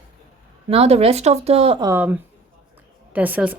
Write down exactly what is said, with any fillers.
Now the rest of the um, tassels